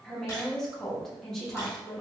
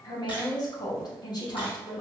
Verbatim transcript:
Her manner was cold, and she talked little.